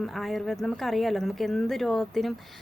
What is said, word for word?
ആയുർവേദം നമുക്കറിയാമല്ലോ, നമുക്ക് എന്ത് രോഗത്തിനും